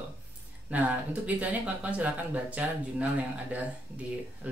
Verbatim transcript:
Nah, untuk detailnya kawan-kawan silahkan baca jurnal yang ada di